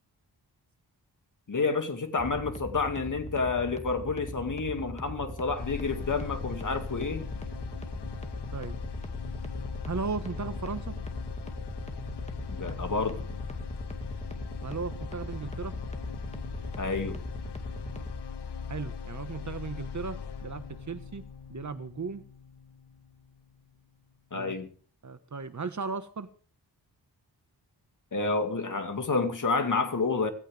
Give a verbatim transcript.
ليه يا باشا؟ مش انت عمال متصدعني ان انت ليفربولي صميم ومحمد صلاح بيجري في دمك ومش عارف وايه؟ طيب، هل هو في منتخب فرنسا؟ لا برضه. هل هو في منتخب انجلترا؟ ايوه. حلو، يعني هو في منتخب انجلترا، بيلعب في تشيلسي، بيلعب هجوم. آه، ايوه. آه، طيب، هل شعره اصفر؟ آه، بص انا ما كنتش قاعد معاه في الاوضه